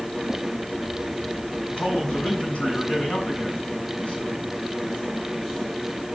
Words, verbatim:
Columns of infantry are getting up again.